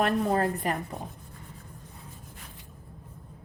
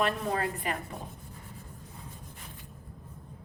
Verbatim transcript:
One more example.